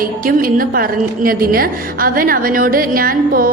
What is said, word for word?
എന്ന് പറഞ്ഞതിന് അവൻ അവനോട്, ഞാൻ പോ